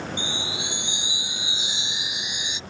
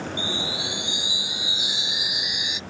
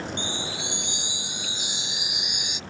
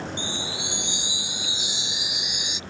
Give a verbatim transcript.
(no speech)